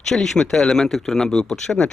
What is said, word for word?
Wcięliśmy te elementy, które nam były potrzebne,